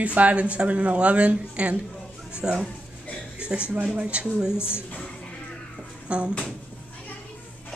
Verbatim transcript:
five, and seven, and eleven, and so six divided by two is um